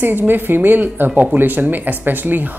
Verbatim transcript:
as में female population में specially